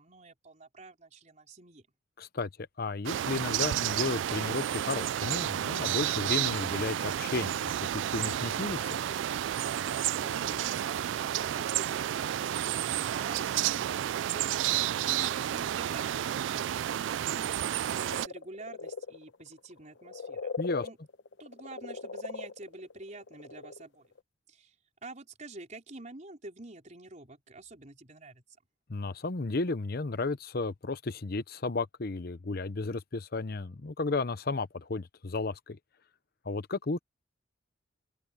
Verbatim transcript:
ну и полноправным членом семьи. Кстати, а если иногда делать тренировки короткими, а больше времени уделять общению, эффективность не снизится? Регулярность и позитивная атмосфера. М, Ясно. Тут главное, чтобы занятия были приятными для вас обоих. А вот скажи, какие моменты вне тренировок особенно тебе нравятся? На самом деле мне нравится просто сидеть с собакой или гулять без расписания, ну, когда она сама подходит за лаской. А вот как лучше